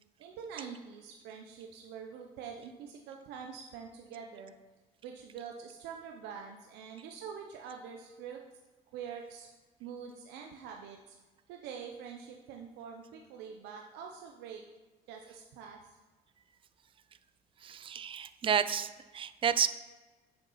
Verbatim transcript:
In the nineties, friendships were rooted in physical time spent together, which built stronger bonds, and you saw each other's quirks, quirks, moods, and habits. Today, friendship can form quickly but also break just as fast. That's that's